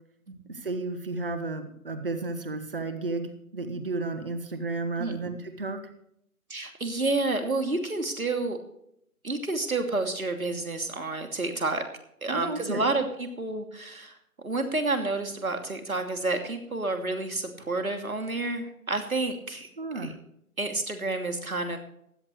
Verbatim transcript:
Say if you have a a business or a side gig that you do it on Instagram rather Mhm. than TikTok? Yeah, well, you can still you can still post your business on TikTok, um, Oh, 'cause a lot okay. of people one thing I've noticed about TikTok is that people are really supportive on there. I think I Huh. Instagram is kinda